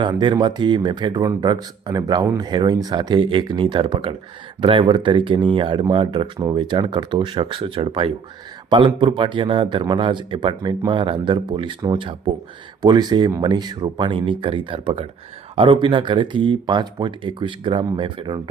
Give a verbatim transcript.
અંધેરમાંથી mephedrone drugs અને brown heroine સાથે એકની ધરપકડ. ડ્રાઈવર તરીકેની આડમાં ડ્રગ્સનું વેચાણ કરતો શખ્સ ઝડપાયો. પાલનપુર પાટિયાના ધર્મરાજ એપાર્ટમેન્ટમાં રાંદર પોલીસનો છાપો. પોલીસે મનીષ રૂપાણીની કરી ધરપકડ. આરોપીના ઘરેથી પાંચ પોઈન્ટ એકવીસ ગ્રામ મેફેડ્રોન